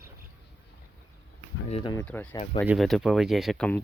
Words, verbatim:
હજી તો મિત્રો શાકભાજી બધું પવાઈ જાય છે. કંપ